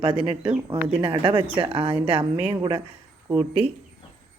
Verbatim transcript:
പതിനെട്ടും ഇതിന് അട വെച്ച അതിൻ്റെ അമ്മയും കൂടെ കൂട്ടി